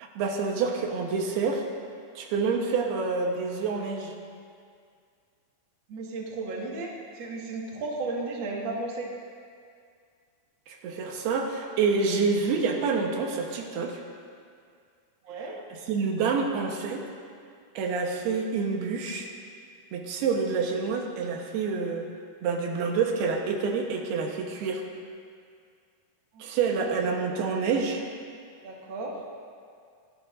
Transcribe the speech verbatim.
Bah, ça veut dire qu'en dessert, tu peux même faire euh, des œufs en neige. Mais c'est une trop bonne idée. C'est c'est une trop trop bonne idée, j'avais même pas pensé. Tu peux faire ça. Et j'ai vu il y a pas longtemps sur TikTok, Ouais. c'est une dame en fait, elle a fait une bûche, mais tu sais, au lieu de la génoise, elle a fait euh, ben, du blanc d'œuf qu'elle a étalé et qu'elle a fait cuire. Tu sais, elle a, elle a monté en neige. D'accord.